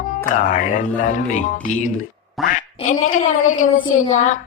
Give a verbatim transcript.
താഴെ എല്ലാരും വെയിറ്റ് ചെയ്യുന്നുണ്ട്. എന്നെ കല്യാണം കഴിക്കാന്ന് വെച്ച് കഴിഞ്ഞാ